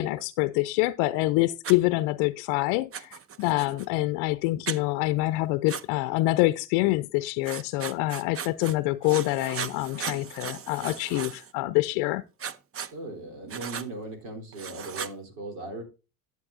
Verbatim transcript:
an expert this year, but at least give it another try. Um, and I think, you know, I might have a good, uh, another experience this year. So uh, I, that's another goal that I'm um, trying to uh, achieve uh, this year. Oh yeah, and then you know when it comes to other wellness goals, I